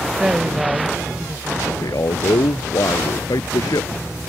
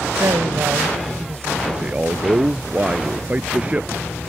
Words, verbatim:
There we go. They all go while we fight the ship.